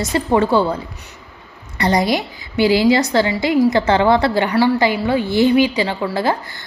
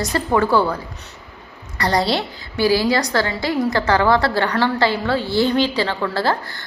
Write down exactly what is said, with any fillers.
చేసి పడుకోవాలి. అలాగే మీరు ఏం చేస్తారంటే ఇంకా తర్వాత గ్రహణం టైంలో ఏమీ తినకుండా